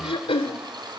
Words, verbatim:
(no speech)